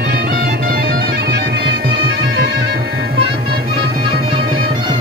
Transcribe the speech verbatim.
(no speech)